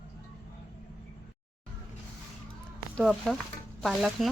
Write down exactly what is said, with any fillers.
તો આપણો પાલકનો